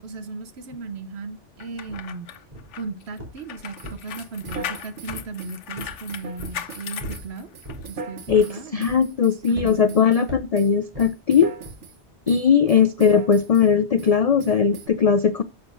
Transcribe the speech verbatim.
O sea, son los que se manejan eh, con táctil, o sea, tocas la pantalla táctil y también le puedes poner el teclado. Este teclado. Exacto, sí, o sea, toda la pantalla es táctil y este, le puedes poner el teclado, o sea, el teclado se